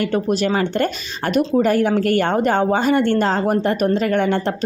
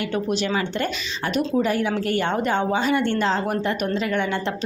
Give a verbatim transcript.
ಇಟ್ಟು ಪೂಜೆ ಮಾಡ್ತಾರೆ. ಅದು ಕೂಡ ನಮಗೆ ಯಾವುದೇ ವಾಹನದಿಂದ ಆಗುವಂಥ ತೊಂದರೆಗಳನ್ನು ತಪ್ಪ